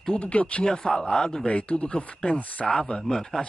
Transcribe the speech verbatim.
Tudo que eu tinha falado, velho, tudo que eu pensava, mano,